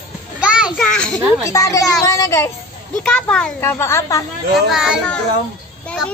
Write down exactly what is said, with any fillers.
Guys, kita ada di mana guys? Di kapal. Kapal apa? Kapal.